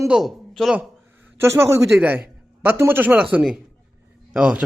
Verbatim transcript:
বন্ধ চলো চশমা কই খুঁজে রায় বাথরুমে চশমা রাখছো নি ও